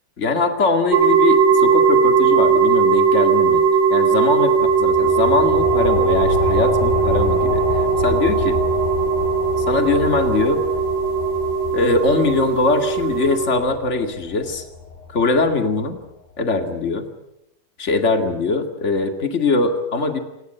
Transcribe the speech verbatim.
Yani, hatta onunla ilgili bir sokak röportajı vardı. Bilmiyorum denk geldin mi? Yani, zaman ve pa mesela zaman mı, para mı veya, işte, hayat mı, para mı gibi. Mesela diyor ki, sana diyor hemen diyor, eee, on milyon dolar şimdi diyor hesabına para geçireceğiz. Kabul eder miydin bunu? Ederdim diyor. Şey ederdim diyor. Eee, peki diyor ama di